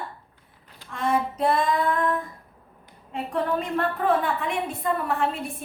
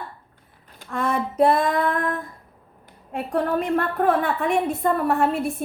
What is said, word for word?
ada ekonomi makro. Nah, kalian bisa memahami di sini